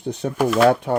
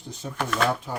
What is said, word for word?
Just a simple laptop